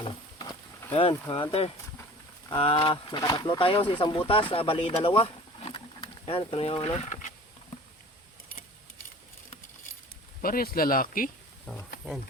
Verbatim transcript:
Ayan, mga hunter. Ah, nakatatlo tayo sa isang butas, ah, bali dalawa. Ayan, ito na yung ano. Parehas lalaki. Oh, ayan.